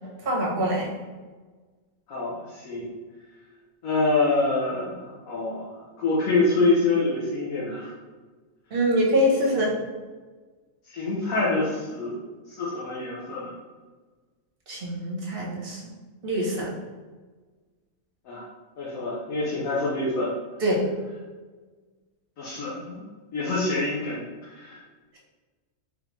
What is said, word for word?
放倒过来。好，行，呃，好，我可以出一些恶心一点的。嗯，你可以试试。芹菜的屎是什么颜色的？芹菜的是绿色。啊，为什么？因为芹菜是绿色。对。不是，也是谐音梗。